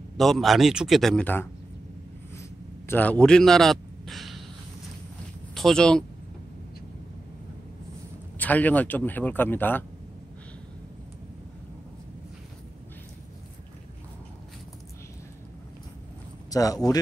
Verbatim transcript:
더 많이 죽게 됩니다. 자, 우리나라 토종 촬영을 좀 해볼까 합니다. 자, 우리